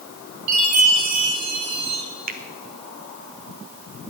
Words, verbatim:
(no speech)